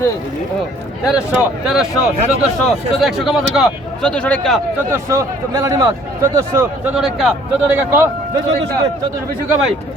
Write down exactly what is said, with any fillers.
তেরোশো তেরোশো চোদ্দশো চোদ্দ একশো কমা থাকো চোদ্দশো টাকা চোদ্দশো মেলানি মাছ চোদ্দশো চোদ্দ টাকা চোদ্দ টাকা ক চোদ্দশো চোদ্দশো বেশি কমাই